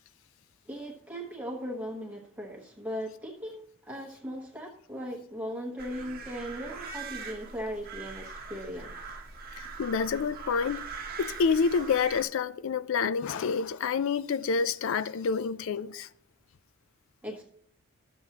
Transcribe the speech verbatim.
It can be overwhelming at first, but taking a small step like volunteering can really help you gain clarity and experience. That's a good point. It's easy to get stuck in a planning stage. I need to just start doing things.